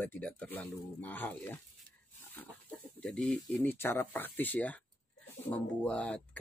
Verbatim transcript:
tidak terlalu mahal ya. Jadi ini cara praktis ya membuat